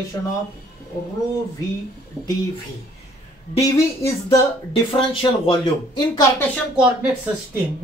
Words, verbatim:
of rho v dv. dv is the differential volume in Cartesian coordinate system.